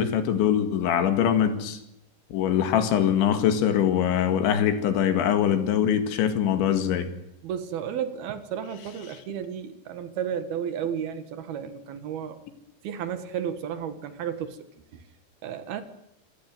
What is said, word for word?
اللي فاتوا دول على بيراميدز واللي حصل ان هو خسر و- والاهلي ابتدى يبقى اول الدوري، انت شايف الموضوع ازاي؟ بص هقول لك انا بصراحه الفتره الاخيره دي انا متابع الدوري قوي يعني بصراحه، لانه كان هو في حماس حلو بصراحه وكان حاجه تبسط. آه، انا